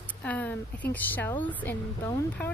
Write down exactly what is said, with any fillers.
Um, I think shells and bone powder.